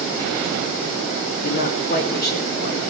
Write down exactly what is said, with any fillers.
You want white machine.